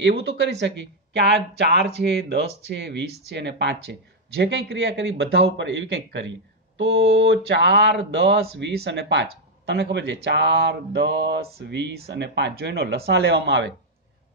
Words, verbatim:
એવું તો કરી શકીએ કે આ ચાર છે, દસ છે, વીસ છે અને પાંચ છે, જે કંઈ ક્રિયા કરી બધા ઉપર એવી કંઈક કરીએ. તો ચાર, દસ, વીસ અને પાંચ, તમને ખબર છે ચાર, દસ, વીસ અને પાંચ, જો એનો લસા લેવામાં આવે